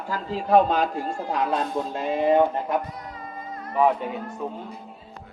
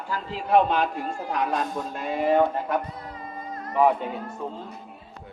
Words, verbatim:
ท่านที่เข้ามาถึงสถานลานบุญแล้วนะครับก็จะเห็นซุ้ม